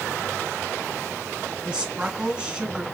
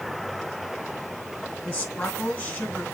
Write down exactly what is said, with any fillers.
The Spreckels Sugar